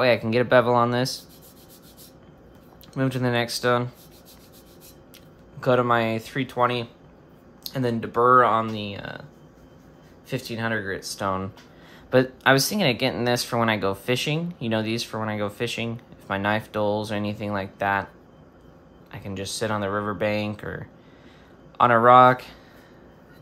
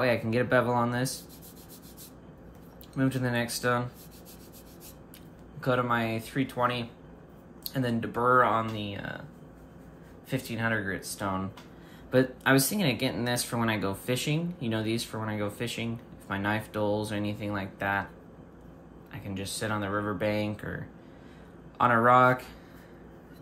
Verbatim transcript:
way I can get a bevel on this. Move to the next stone. Go to my three twenty, and then deburr on the uh, fifteen hundred grit stone. But I was thinking of getting this for when I go fishing. You know, these for when I go fishing. If my knife dulls or anything like that, I can just sit on the riverbank or on a rock,